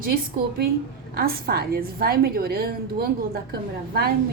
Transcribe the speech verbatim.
Desculpem as falhas, vai melhorando, o ângulo da câmera vai melhorando.